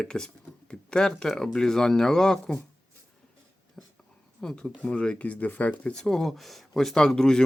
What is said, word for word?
Якесь підтерте, облізання лаку. Ну, тут може якісь дефекти цього. Ось так, друзі.